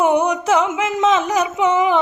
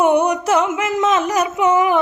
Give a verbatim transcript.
தமிழ் மலர் போ